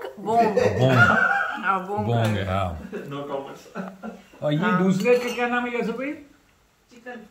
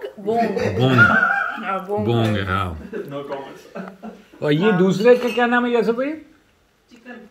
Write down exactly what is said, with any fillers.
Bong Bong Bong हाँ no comments. और ये दूसरे का क्या नाम है यासर भाई? चिकन